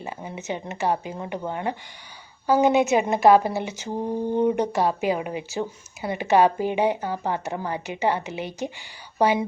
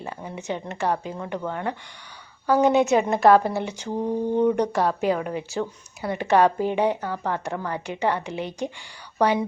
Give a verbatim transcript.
അങ്ങനെ ചേട്ടന് കാപ്പിയും കൊണ്ട് പോവാണ്. അങ്ങനെ ചേട്ടന് കാപ്പി നല്ല ചൂട് കാപ്പി അവിടെ വെച്ചു. എന്നിട്ട് കാപ്പിയുടെ ആ പാത്രം മാറ്റിയിട്ട് അതിലേക്ക് വൻ